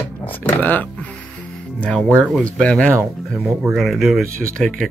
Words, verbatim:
See that? Now where it was bent out, and what we're going to do is just take a